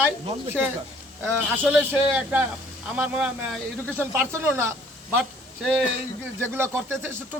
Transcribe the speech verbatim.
সে আসলে সে একটা আমার মনে হয় এডুকেশন পার্সনও না, বাট সে যেগুলো করতেছে সে